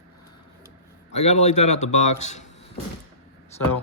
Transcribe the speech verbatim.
I gotta like that out the box. So